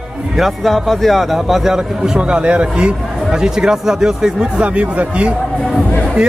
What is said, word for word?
Graças a rapaziada, a rapaziada que puxou a galera aqui. A gente, graças a Deus, fez muitos amigos aqui. E